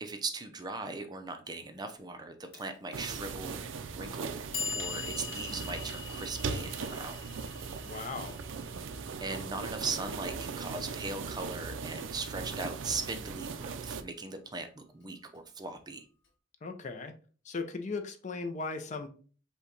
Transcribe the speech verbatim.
If it's too dry or not getting enough water, the plant might shrivel, wrinkle, or its leaves might turn crispy and brown. Wow. And not enough sunlight can cause pale color and stretched out, spindly growth, making the plant look weak or floppy. Okay. So could you explain why some